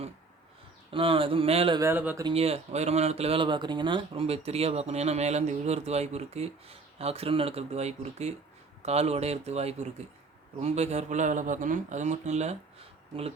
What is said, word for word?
ஏன்னா எதுவும் மேலே வேலை பார்க்குறீங்க, உயரமான இடத்துல வேலை பார்க்குறீங்கன்னா ரொம்ப எச்சரிக்கையாக பார்க்கணும். ஏன்னா மேலேருந்து விழுறதுக்கு வாய்ப்பு இருக்குது, ஆக்சிடென்ட் நடக்கிறதுக்கு வாய்ப்பு இருக்குது, கால் உடையிறதுக்கு வாய்ப்பு இருக்குது. ரொம்ப கேர்ஃபுல்லாக வேலை பார்க்கணும். அது மட்டும் இல்லை, உங்களுக்கு